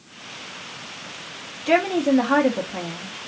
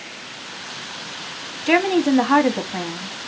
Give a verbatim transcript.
Germany's in the heart of the plan.